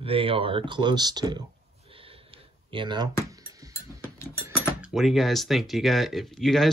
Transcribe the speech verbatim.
they are close to, you know? What do you guys think? Do you guys, if you guys